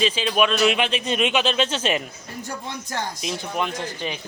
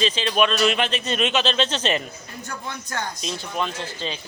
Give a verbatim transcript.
যে সেটা বড় রুই মাছ দেখতেছি, রুই কত বেচেছেন? তিনশো পঞ্চাশ। তিনশো পঞ্চাশ টাকা।